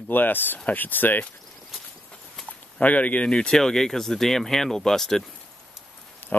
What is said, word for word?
glass, I should say. I gotta get a new tailgate because the damn handle busted.